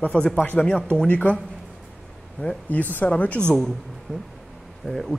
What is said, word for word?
vai fazer parte da minha tônica, né? E isso será meu tesouro, né? É, o